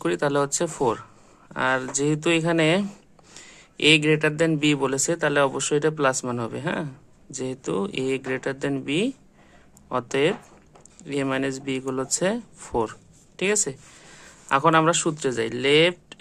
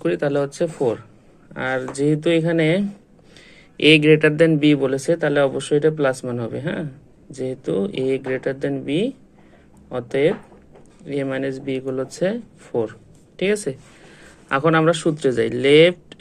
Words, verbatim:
করি তাহলে হচ্ছে ফোর। আর যেহেতু এখানে এ গ্রেটার দেন বি বলেছে তাহলে অবশ্যই এটা প্লাস মান হবে। হ্যাঁ, যেহেতু এ গ্রেটার দেন বি অতএব এ মাইনাস বি গুলো হচ্ছে ফোর। ঠিক আছে, এখন আমরা সূত্রে যাই। লেফট